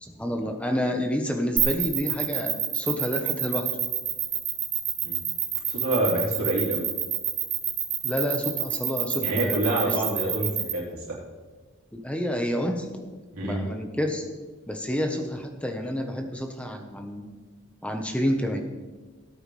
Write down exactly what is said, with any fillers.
سبحان الله. انا اليسا بالنسبه لي دي حاجه صوتها ده في حته لوحده. مم. صوتها بحسه رقيق قوي. لا لا، صوت اصلا صوت يعني هي كلها على بعض بحس. انثى كده تحسها. هي هي انثى، ما ما مم. ننكرش. بس هي صوتها حتى، يعني انا بحب صوتها عن عن عن شيرين كمان.